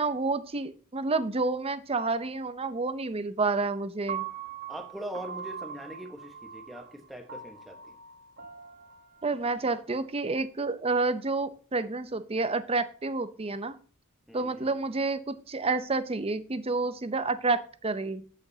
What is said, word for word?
ना वो चीज, मतलब जो मैं चाह रही हूँ ना वो नहीं मिल पा रहा है मुझे। आप थोड़ा और मुझे समझाने की कोशिश कीजिए कि आप किस टाइप का सेंट चाहती हैं। पर मैं चाहती हूँ कि एक अ, जो फ्रेग्रेंस होती है अट्रैक्टिव होती है ना, तो हम्म। मतलब मुझे कुछ ऐसा चाहिए कि जो सीधा अट्रैक्ट करे।